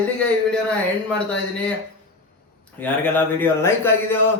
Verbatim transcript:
ಇಲ್ಲಿಗೆ ಈ ವಿಡಿಯೋನ ಎಂಡ್ ಮಾಡ್ತಾ ಇದ್ದೀನಿ. ಯಾರಿಗೆಲ್ಲ ವಿಡಿಯೋ ಲೈಕ್ ಆಗಿದೆಯೋ